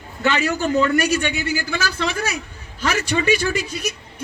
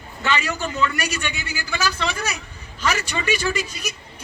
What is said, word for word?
गाड़ियों को मोड़ने की जगह भी नहीं। तो मतलब आप समझ रहे हैं, हर छोटी छोटी